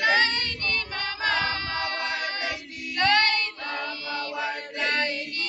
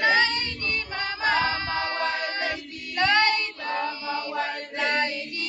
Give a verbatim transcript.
Lady Mama, Lady Mama, Lady